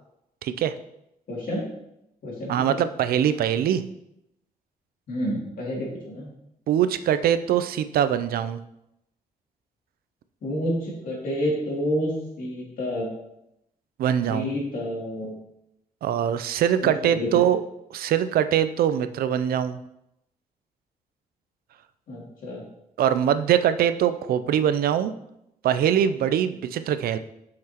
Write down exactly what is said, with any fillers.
ठीक है। Question question हाँ पूछो। मतलब पहेली पहेली। हम्म पहले पूछो ना। पूछ कटे तो सीता बन जाऊं। पूछ कटे तो सीता। बन जाऊं। सीता। और सिर कटे पूछो तो पूछो। सिर कटे तो मित्र बन जाऊं। अच्छा। और मध्य कटे तो खोपड़ी बन जाऊं। पहेली बड़ी विचित्र खेल।